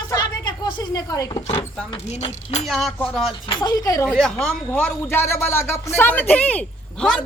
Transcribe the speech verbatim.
फसाबे के कोशिश नहीं करे के समझिनी की यहां कर रहल छी सही कह रहल रे हम घर उजारे वाला गप नहीं समझी घर